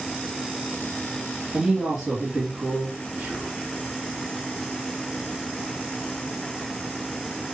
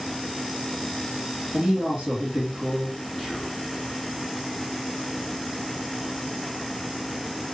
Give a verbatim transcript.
And he also had been cruel.